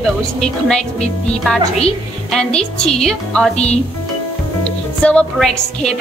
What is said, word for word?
cables, it connects with the battery, and these two are the servo brakes cables.